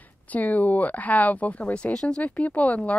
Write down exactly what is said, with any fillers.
to have conversations with people and learn